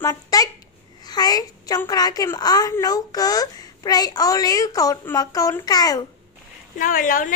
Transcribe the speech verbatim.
mặt tích hay trong cái kim ó nấu cứ play olive cột mà con cào nó phải lâu